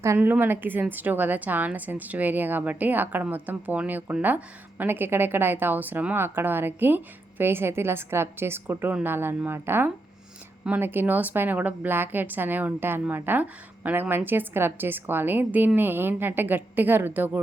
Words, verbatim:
కళ్ళు మనకి సెన్సిటివ్ కదా, చాలా సెన్సిటివ్ ఏరియా కాబట్టి అక్కడ మొత్తం పోనీయకుండా మనకి ఎక్కడెక్కడ అయితే అవసరమో అక్కడ వరకు ఫేస్ అయితే ఇలా స్క్రబ్ చేసుకుంటూ ఉండాలన్నమాట. మనకి నోస్ పైన కూడా బ్లాక్ హెడ్స్ అనేవి ఉంటాయి అన్నమాట. మనకు మంచిగా స్క్రబ్ చేసుకోవాలి. దీన్ని ఏంటంటే గట్టిగా రుద్దకూడదు.